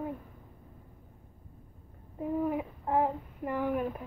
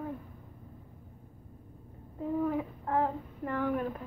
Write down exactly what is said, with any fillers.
Dang it. Uh, now I'm gonna